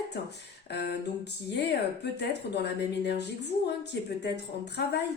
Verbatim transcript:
euh, donc qui est euh, peut-être dans la même énergie que vous, hein, qui est peut-être en travail,